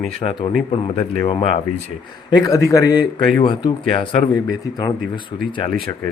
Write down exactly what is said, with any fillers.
નિષ્ણાતોની પણ મદદ લેવામાં આવી છે. એક અધિકારીએ કહ્યું હતું કે આ સર્વે બે થી ત્રણ દિવસ સુધી ચાલી શકે છે.